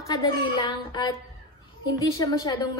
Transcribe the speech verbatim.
Kadali lang at hindi siya masyadong